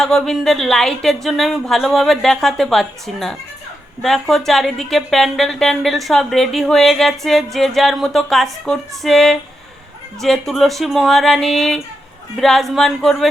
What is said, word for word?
গোবিন্দের লাইটের জন্য আমি ভালোভাবে দেখাতে পাচ্ছি না। দেখো চারিদিকে প্যান্ডেল ট্যান্ডেল সব রেডি হয়ে গেছে, যে যার মতো কাজ করছে। যে তুলসী মহারানী বিরাজমান করবে